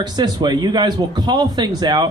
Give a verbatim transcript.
This way, you guys will call things out